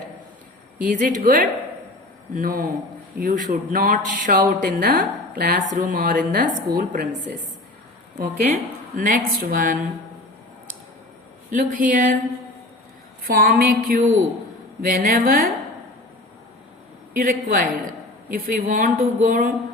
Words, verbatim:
Is it good? No. You should not shout in the classroom or in the school premises. Okay. Next one. Look here. Form a queue whenever you require. If we want to go